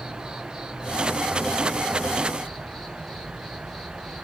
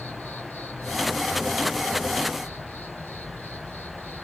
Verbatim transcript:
(no speech)